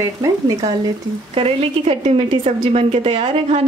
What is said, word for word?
Plate में निकाल लेती हूँ। करेले की खट्टी मीठी सब्जी बनके तैयार है खाने